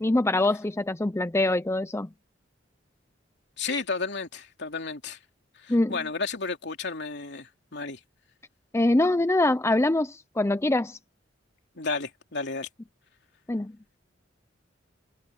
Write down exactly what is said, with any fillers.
mismo para vos, si ya te hace un planteo y todo eso. Sí, totalmente, totalmente. Mm. Bueno, gracias por escucharme, Mari. Eh, no, de nada, hablamos cuando quieras. Dale, dale, dale. Bueno.